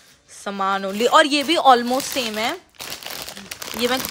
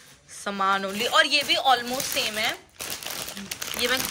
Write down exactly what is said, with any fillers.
सामान ओनली। और ये भी ऑलमोस्ट सेम है, ये मैं